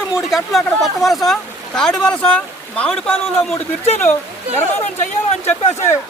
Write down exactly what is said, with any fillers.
మూడు గంటలు అక్కడ కొత్త వలస, తాడి వలస, మామిడిపాలెంలో మూడు బ్రిడ్జీలు నిర్మాణం చేయాలని చెప్పేసి